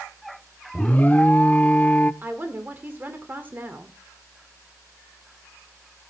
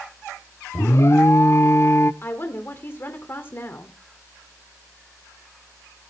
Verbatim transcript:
I wonder what he's run across now.